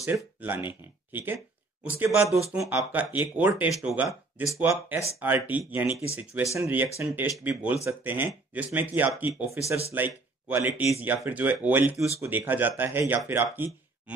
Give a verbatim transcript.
सिर्फ लाने हैं। ठीक है, उसके बाद दोस्तों आपका एक और टेस्ट होगा जिसको आप एस आर टी यानी कि सिचुएशन रिएक्शन टेस्ट भी बोल सकते हैं, जिसमें कि आपकी ऑफिसर्स लाइक क्वालिटीज या फिर जो है ओ एल क्यूज को देखा जाता है या फिर आपकी